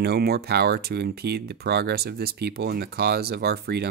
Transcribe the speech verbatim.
no more power to impede the progress of this people and the cause of our freedom.